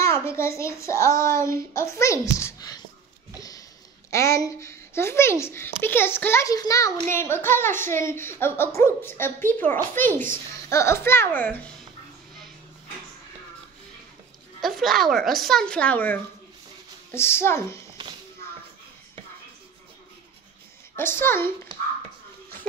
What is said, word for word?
Yeah, because it's um a Sphinx. And the Sphinx, because collective noun will name a collection of a group of people, of things, a, a flower, a flower, a sunflower, a sun, a sun.